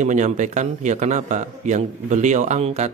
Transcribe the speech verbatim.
menyampaikan, ya kenapa yang beliau angkat